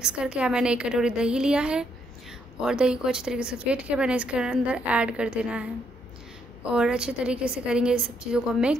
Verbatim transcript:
Mix करके मैंने एक कटोरी दही लिया है और दही को अच्छी तरीके से फेंट के मैंने इसके अंदर ऐड कर देना है और अच्छे तरीके से करेंगे इस सब चीज़ों को मिक्स।